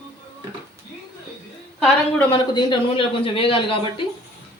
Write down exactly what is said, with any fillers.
కారం కూడా మనకు దీంట్లో నూనెలో కొంచెం వేగాలి కాబట్టి